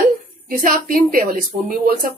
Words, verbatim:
जिसे आप तीन टेबल स्पून भी बोल सकते